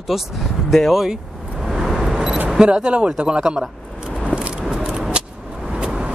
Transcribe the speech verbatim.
De hoy. Mira, date la vuelta con la cámara.